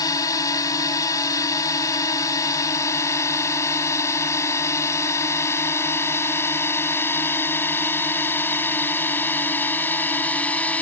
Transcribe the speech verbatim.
(no speech)